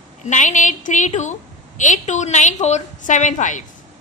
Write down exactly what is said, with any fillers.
nine eight three two eight two nine four seven five.